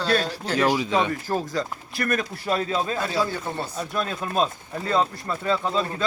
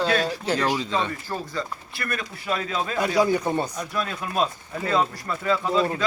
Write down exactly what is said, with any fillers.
Genç, genç. Yavrudur. Tabii çok güzel. Kim minik kuşlarıydı abi? Ercan Yıkılmaz. Ercan Yıkılmaz. elli altmış metreye kadar gider.